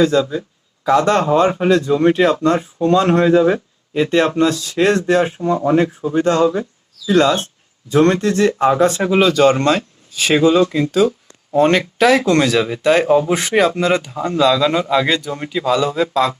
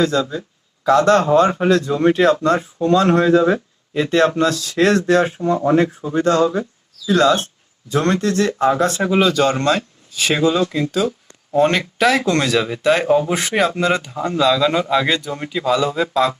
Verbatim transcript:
হয়ে যাবে, কাদা হওয়ার ফলে জমিটি আপনার সমান হয়ে যাবে, এতে আপনার সেচ দেওয়ার সময় অনেক সুবিধা হবে। প্লাস জমিতে যে আগাছাগুলো জন্মায় সেগুলো কিন্তু অনেকটাই কমে যাবে। তাই অবশ্যই আপনারা ধান লাগানোর আগে জমিটি ভালোভাবে পাক